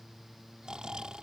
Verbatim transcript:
(no speech)